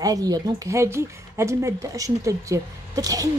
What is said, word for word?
عاليه. دونك هذه هذه الماده اشنو تدير؟ تتحمل